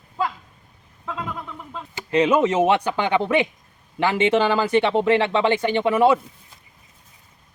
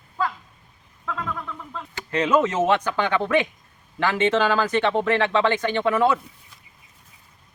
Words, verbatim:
Hello, yo, what's up mga kapobre? Nandito na naman si Kapobre nagbabalik sa inyong panonood.